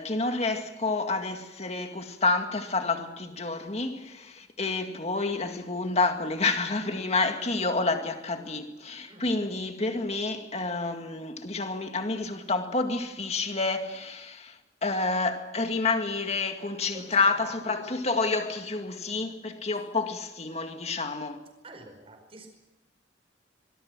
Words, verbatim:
che non riesco ad essere costante a farla tutti i giorni, e poi la seconda, collegata alla prima, è che io ho l'A D H D, quindi per me, ehm, diciamo, mi- a me risulta un po' difficile eh, rimanere concentrata, soprattutto con gli occhi chiusi, perché ho pochi stimoli, diciamo. Allora, ti spiego.